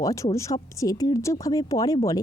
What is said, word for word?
বছর সবচেয়ে তীর্যকভাবে পড়ে বলে